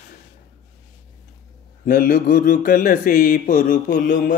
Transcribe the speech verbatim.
నలుగురు కలసి పొరుపులు